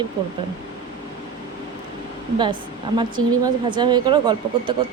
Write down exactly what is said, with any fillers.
করবেন। ব্যাস আমার চিংড়ি মাছ ভাজা হয়ে গেল। গল্প করতে করতে